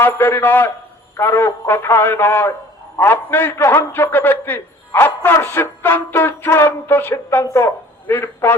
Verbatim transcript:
দেরি নয়, কারো কথায় নয়, আপনি গ্রহণযোগ্য ব্যক্তি, আপনার সিদ্ধান্ত চূড়ান্ত সিদ্ধান্ত নির্বাচন